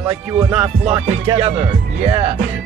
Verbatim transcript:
like you and I flocking together. Yeah.